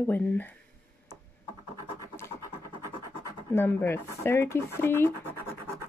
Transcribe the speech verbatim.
win. Number thirty-three,